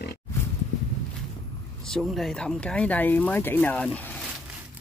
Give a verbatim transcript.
Xuống đây thăm cái đây mới chạy nền.